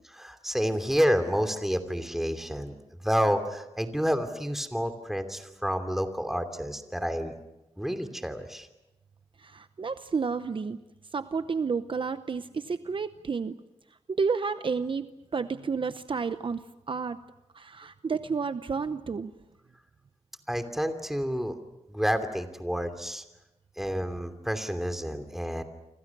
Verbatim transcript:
Same here, mostly appreciation. Though I do have a few small prints from local artists that I really cherish. That's lovely. Supporting local artists is a great thing. Do you have any particular style of art that you are drawn to? I tend to gravitate towards impressionism and